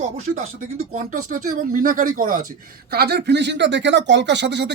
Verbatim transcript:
তো অবশ্যই তার সাথে কিন্তু কন্ট্রাস্ট আছে এবং মিনাকারি করা আছে। কাজের ফিনিশিংটা দেখে না, কলকার সাথে সাথে